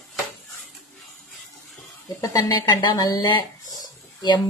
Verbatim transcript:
ഇപ്പൊ തന്നെ കണ്ട നല്ല